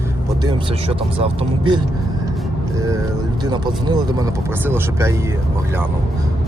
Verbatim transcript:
подивимося, що там за автомобіль. Людина подзвонила до мене, попросила, щоб я її оглянув.